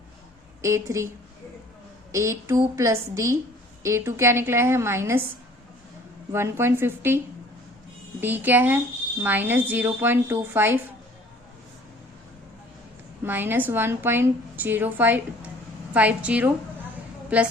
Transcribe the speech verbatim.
A three, A two plus D, A to क्या निकला है minus one point fifty, D क्या है minus zero point two five, minus one point zero five five zero plus